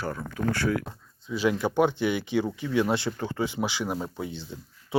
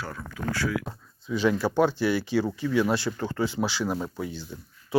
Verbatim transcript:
шаром. Тому що свіженька партія, які руків'я, начебто хтось машинами поїздив.